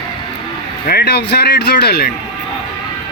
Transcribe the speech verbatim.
Right ఒకసారి ఇటు చూడాలండి.